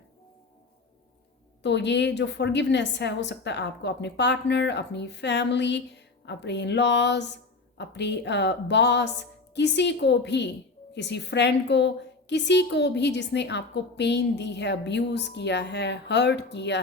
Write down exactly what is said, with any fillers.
तो ये जो फॉरगिवनेस है, हो सकता है आपको अपने पार्टनर, अपनी फैमिली, अपने इन-लॉज, अपनी बॉस, किसी को भी, किसी फ्रेंड को, किसी को भी जिसने आपको पेन दी है, अब्यूज़ किया है, हर्ट किया